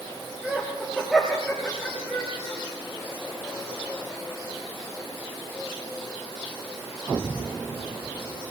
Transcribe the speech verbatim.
(no speech)